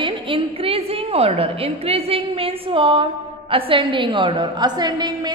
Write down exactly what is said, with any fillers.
In increasing order, increasing means what? Ascending order. Ascending means